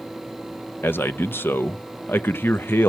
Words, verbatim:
As I did so, I could hear Hale